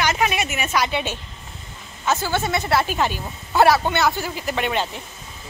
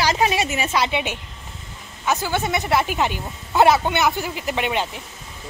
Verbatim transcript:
चाट खाने का दिन है सैटरडे। आज सुबह से मैं चाट ही खा रही हूँ और आंखों में आंसू तो कितने बड़े बड़े आते हैं।